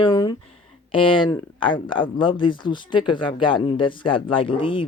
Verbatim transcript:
And I, I love these little stickers I've gotten that's got like leaves.